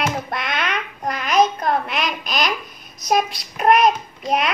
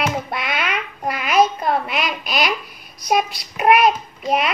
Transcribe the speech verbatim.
Jangan lupa like, comment, and subscribe ya.